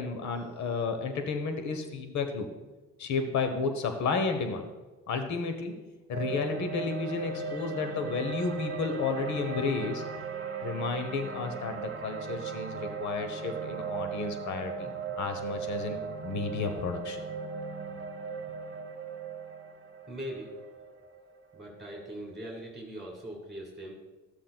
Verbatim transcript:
and uh, entertainment is feedback loop shaped by both supply and demand. Ultimately, reality television exposes that the value people already embrace, reminding us that the culture change requires shift in audience priority as much as in media production. Maybe, but I think reality T V also creates them.